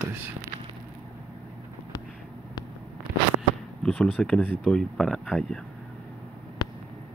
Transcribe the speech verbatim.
tres. Yo solo sé que necesito ir para allá.